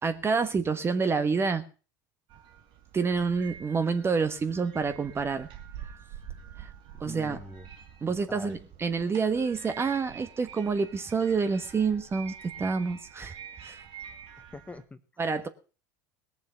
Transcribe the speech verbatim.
a cada situación de la vida tienen un momento de los Simpsons para comparar. O sea, Uh, vos estás en, total. en el día a día y dices, ah, esto es como el episodio de los Simpsons que estábamos para todo.